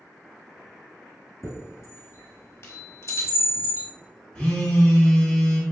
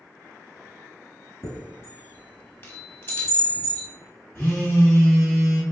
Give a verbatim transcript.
Hmm.